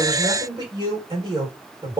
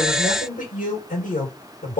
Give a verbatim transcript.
There's nothing but you and the, the